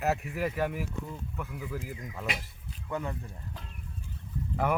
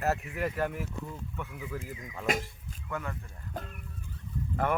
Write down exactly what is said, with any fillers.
এক হিজড়াকে আমি খুব পছন্দ করি এবং ভালোবাসি। কোন হিজড়া?